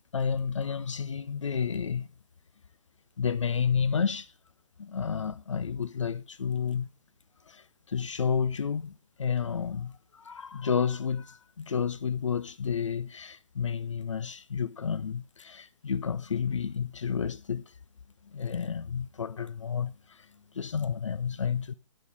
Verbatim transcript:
I am I am seeing the the main image. Uh, I would like to to show you um, just with just with watch the main image you can you can feel be interested um, furthermore. Just a moment, I'm trying to